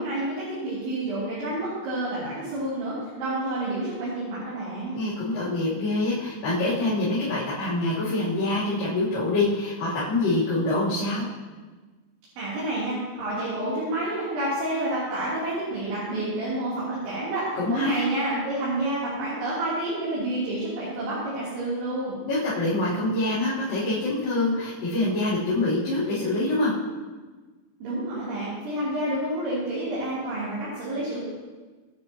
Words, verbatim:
Hay với các thiết bị chuyên dụng để tránh mất cơ và loãng xương nữa, đồng thời là giữ sức khỏe tim mạch đó bạn. Nghe cũng tội nghiệp ghê á. Bạn kể thêm về mấy cái bài tập hàng ngày của phi hành gia trên trạm vũ trụ đi. Họ tập cái gì, cường độ làm sao? À thế này nha, họ chạy bộ trên máy, đạp xe và tập tạ với mấy thiết bị đặc biệt để mô phỏng lực cản đó. Cũng Mỗi hay. ngày nha, phi hành gia tập khoảng cỡ hai tiếng để mà duy trì sức khỏe cơ bắp với cả xương luôn. Nếu tập luyện ngoài không gian á, có thể gây chấn thương thì phi hành gia được chuẩn bị trước để xử lý đúng không? Đúng rồi bạn, phi hành gia được huấn luyện kỹ về an toàn và cách xử lý sự